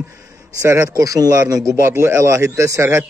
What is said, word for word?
sərhəd qoşunlarının Qubadlı əlahiddə sərhəd